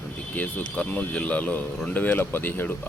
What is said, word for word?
case Kurnool జిల్లాలో రెండు వేల పదిహేడు